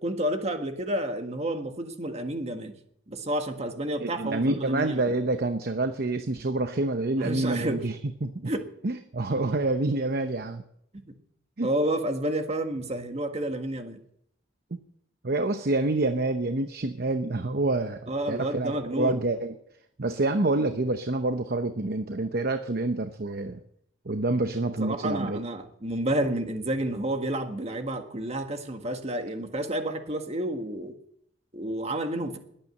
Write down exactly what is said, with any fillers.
كنت قريتها قبل كده ان هو المفروض اسمه الامين جمال، بس هو عشان في اسبانيا وبتاع فهم الامين مخلينها جمال ده ايه؟ ده كان شغال في اسم شبرا خيمه، ده ايه مش الامين جمال عارف. دي؟ هو يمين يمال يا عم. هو بقى في اسبانيا فاهم مسهلوها كده لامين يامال. هو بص، يمين يمال يمين شمال هو اه بيعرف الواد ده يلعب هو مجنون. الجاي. بس يا عم بقول لك ايه، برشلونه برضو خرجت من الانتر، انت ايه رايك في الانتر في قدام برشلونه في الماتش بصراحه اللي انا عليه؟ انا منبهر من انزاجي ان هو بيلعب بلعيبه كلها كسر، ما فيهاش لا... ما فيهاش لعيب واحد كلاس ايه و... وعمل منهم